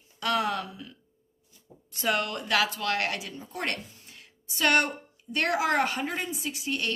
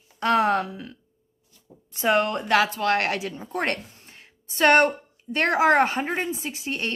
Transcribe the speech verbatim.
Um, so that's why I didn't record it. So there are one hundred sixty-eight